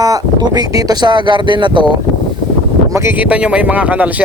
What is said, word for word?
tubig dito sa garden na to, makikita nyo may mga kanal siya.